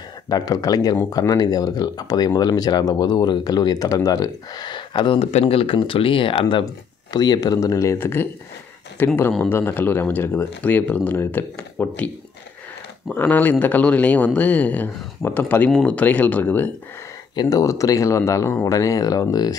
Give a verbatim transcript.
Doctor கலைஞர் மு கருணாநிதி அவர்கள் அப்போதைய முதலமைச்சராக இருந்தபோது ஒரு கல்லூரியை திறந்தார். அது வந்து பெண்களுக்குன்னு சொல்லி அந்த புதிய பேருந்து நிலையத்துக்கு பின்புறம் வந்து அந்த கல்லூரி அமைஞ்சிருக்குது, புதிய பேருந்து நிலையத்தை ஒட்டி. ஆனால் இந்த கல்லூரியிலையும் வந்து மொத்தம் பதிமூணு துறைகள் இருக்குது. எந்த ஒரு துறைகள் வந்தாலும் உடனே அதில் வந்து